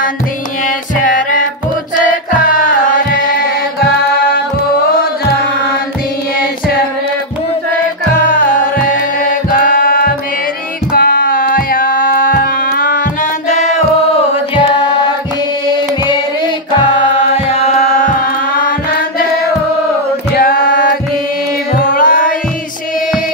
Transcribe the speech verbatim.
sir पुचकार गावो जानती sir पुचकार गा मेरी काया आनंद हो जागी मेरी काया आनंद हो जागी भोला